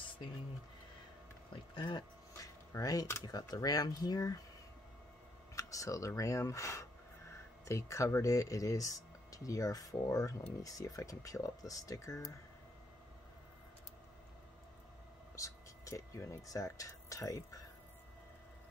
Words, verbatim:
thing like that. Alright, you got the RAM here. So the RAM, they covered it. It is D D R four. Let me see if I can peel up the sticker. So get you an exact type.